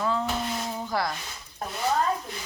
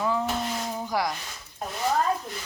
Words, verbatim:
อ๋อค่ะ